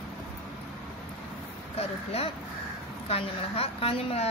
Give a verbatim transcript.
கருவேப்பிலை, காஞ்ச மிளகாய் காஞ்ச மிளகாய்